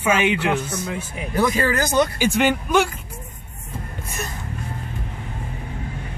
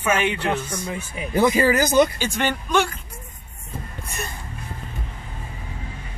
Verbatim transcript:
for ages. From Moosehead. Yeah, look, here it is, look. It's been, look.